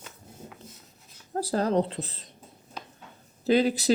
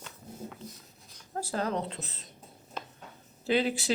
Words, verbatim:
Mesela otuz. Değer x'e